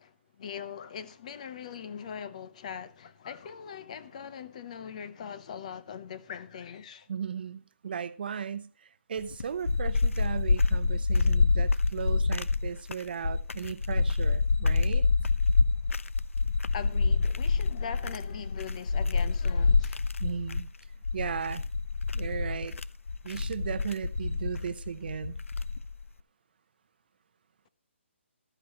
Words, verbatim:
Deal. It's been a really enjoyable chat. I feel like I've gotten to know your thoughts a lot on different things. Likewise, it's so refreshing to have a conversation that flows like this without any pressure, right? Agreed. We should definitely do this again soon. Mhm. Yeah, you're right. We should definitely do this again.